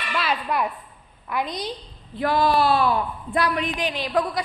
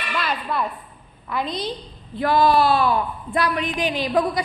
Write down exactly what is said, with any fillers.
बस बस आणि यो जांभळी देणे. बघू कशी